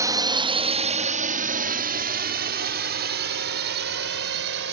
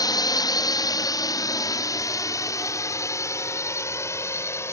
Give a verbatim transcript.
(no speech)